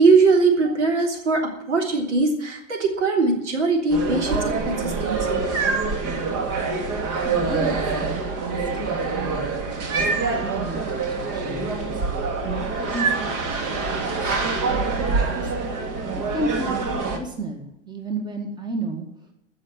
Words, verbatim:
usually prepare us for opportunities that require maturity, patience, and consistency. It can feel personal, even when I know